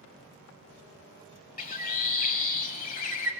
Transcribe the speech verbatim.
(no speech)